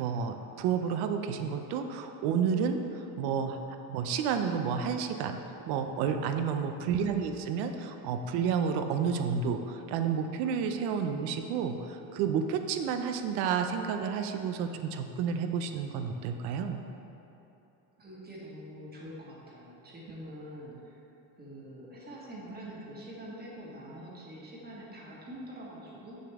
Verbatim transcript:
뭐 부업으로 하고 계신 것도 오늘은 뭐 뭐 시간으로 뭐 한 시간 뭐 얼 아니면 뭐 분량이 있으면 어 분량으로 어느 정도라는 목표를 세워 놓으시고 그 목표치만 하신다 생각을 하시고서 좀 접근을 해 보시는 건 어떨까요? 그게 너무 좋을 것 같아요. 지금은 그 회사 생활은 그 시간 빼고 나머지 시간에 다 통들어 가지고